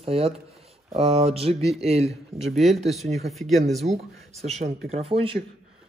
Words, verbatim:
стоят джей би эл. джей би эл, то есть у них офигенный звук, совершенно микрофончик.